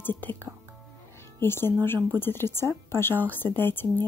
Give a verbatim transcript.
тыкал. Если нужен будет рецепт, пожалуйста, дайте мне